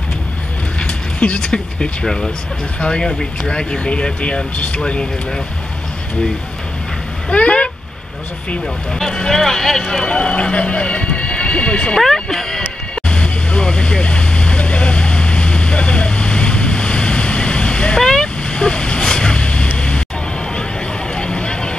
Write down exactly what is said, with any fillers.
He just took a picture of us. He's probably gonna be dragging me at the end, just letting you know. Sweet. That was a female though. Sarah, Ed, can't believe someone did that. Come on, pick it.